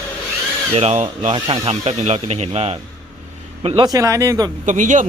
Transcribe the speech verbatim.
เดี๋ยวเราเราให้ช่างทำแป๊บนึงเราจะได้เห็นว่ามันรถเชียงรายนี่ก็ก็มีเยอะ